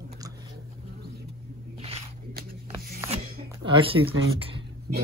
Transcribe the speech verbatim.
I actually think